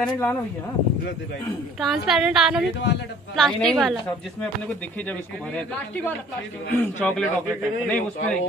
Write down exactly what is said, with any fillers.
लाना भैया, ट्रांसपेरेंट आना नहीं, प्लास्टिक वाला सब जिसमें अपने को दिखे जब इसको भरे, प्लास्टिक वाला चॉकलेट वॉकलेट नहीं उसमें नहीं।